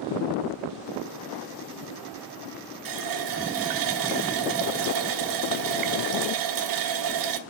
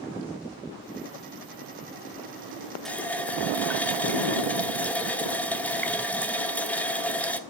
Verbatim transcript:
(no speech)